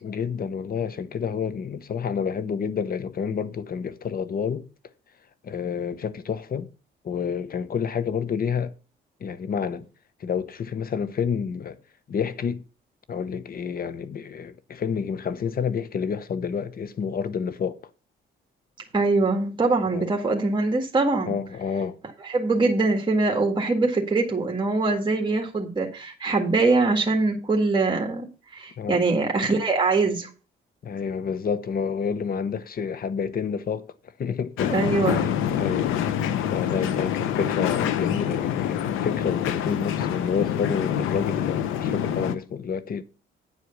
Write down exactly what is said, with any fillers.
جدا والله. عشان كده هو بصراحة أنا بحبه جدا، لأنه كمان برضو كان بيختار أدواره آه، بشكل تحفة. وكان كل حاجة برضو ليها يعني معنى. لو تشوفي مثلا فيلم بيحكي، أقول لك إيه يعني، بي- فيلم يجي من خمسين سنة بيحكي اللي بيحصل دلوقتي، اسمه أرض النفاق. ايوه طبعا، اه بتاع فؤاد المهندس طبعا. اه اه. بحبه جدا الفيلم ده، وبحب فكرته ان هو ازاي بياخد حباية عشان كل اه يعني اخلاق عايزه. ايوه بالظبط، ما ويقول له ما عندكش حبيتين نفاق. ايوه. ايوه. لا لا، كانت فكرة جميلة يعني. فكرة الدكتور نفسه إن هو يختار الراجل ده، مش فاكر طبعا اسمه دلوقتي،